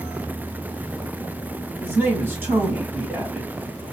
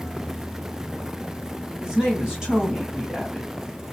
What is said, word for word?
His name is Tony, he added.